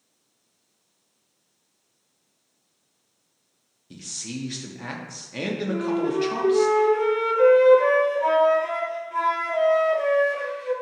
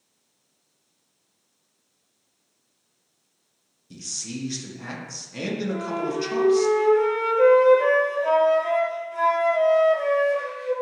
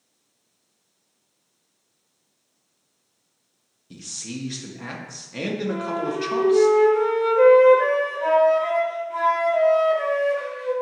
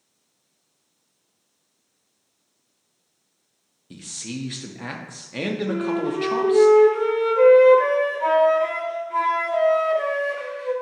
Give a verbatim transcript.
He seized an axe and then a couple of chops